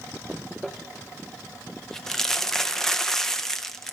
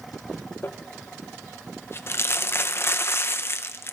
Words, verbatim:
(no speech)